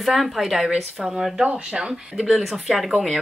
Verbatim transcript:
Vampire Diaries för några dagar sedan. Det blir liksom fjärde gången jag